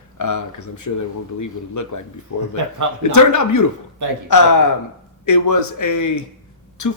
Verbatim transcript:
because uh, I'm sure they won't believe what it looked like before, but it not. turned out beautiful. Thank you. Um, it was a two